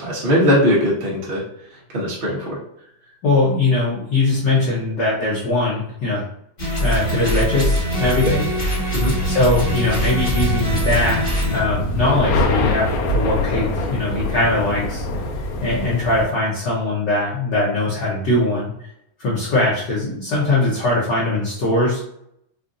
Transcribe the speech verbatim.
Uh, So maybe that'd be a good thing to kind of spring for. Well, you know, you just mentioned that there's one, you know, uh, tres leches and everything. Mhm. So, you know, maybe using that um, knowledge that you have for what cake, you know, he kind of likes, and, and try to find someone that that knows how to do one from scratch. Because sometimes it's hard to find them in stores,